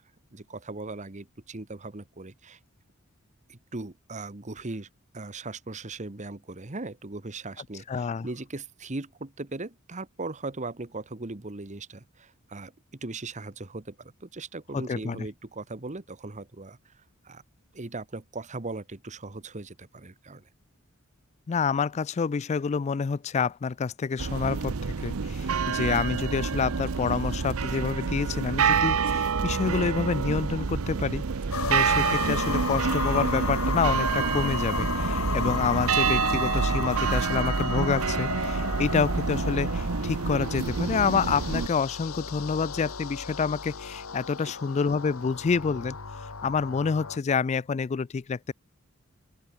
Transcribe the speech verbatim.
যে কথা বলার আগে একটু চিন্তা ভাবনা করে, একটু আ গভীর আ শ্বাস-প্রশ্বাসের ব্যায়াম করে, হ্যাঁ? একটু গভীর শ্বাস নিয়ে আচ্ছা। নিজেকে স্থির করতে পেরে তারপর হয়তোবা আপনি কথাগুলি বললে এই জিনিসটা আ একটু বেশি সাহায্য হতে পারে। তো চেষ্টা করবেন হতে যে পারে। এভাবে একটু কথা বললে তখন হয়তোবা আ এইটা আপনার কথা বলাটা একটু সহজ হয়ে যেতে পারে এর কারণে। না, আমার কাছেও বিষয়গুলো মনে হচ্ছে আপনার কাছ থেকে শোনার পর থেকে যে আমি যদি আসলে আপনার পরামর্শ আপনি যেভাবে দিয়েছেন, আমি যদি বিষয়গুলো এভাবে নিয়ন্ত্রণ করতে পারি, তো সেক্ষেত্রে আসলে কষ্ট পাওয়ার ব্যাপারটা না অনেকটা কমে যাবে। এবং আমার যে ব্যক্তিগত সীমা যেটা আসলে আমাকে ভোগাচ্ছে, এটাও কিন্তু আসলে ঠিক করা যেতে পারে। আমা আপনাকে অসংখ্য ধন্যবাদ যে আপনি বিষয়টা আমাকে এতটা সুন্দরভাবে বুঝিয়ে বললেন। আমার মনে হচ্ছে যে আমি এখন এগুলো ঠিক রাখতে